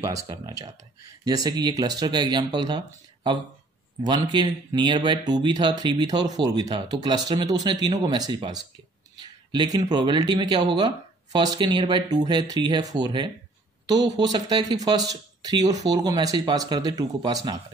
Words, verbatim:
पास करना चाहता है। जैसे कि ये क्लस्टर का एग्जांपल था, अब वन के नियर बाय टू भी था, थ्री भी था और फोर भी था, तो क्लस्टर में तो उसने तीनों को मैसेज पास किया। लेकिन प्रोबेबिलिटी में क्या होगा, फर्स्ट के नियर बाय टू है, थ्री है, फोर है, तो हो सकता है कि फर्स्ट थ्री और फोर को मैसेज पास कर दे, टू को पास ना करे।